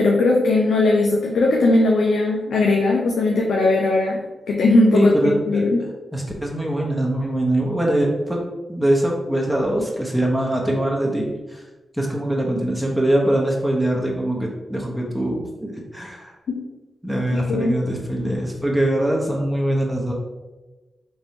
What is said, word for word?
pero creo que no la he visto. Creo que también la voy a agregar justamente para ver ahora que tengo un Sí, poco de pero tiempo libre. eh, es que es muy buena, es muy buena. Y bueno, y pues, de eso ves la dos que se llama Tengo ganas de ti, que es como que la continuación, pero ya para no spoilearte, como que dejo que tú la veas para que no te spoilees, porque de verdad son muy buenas las dos.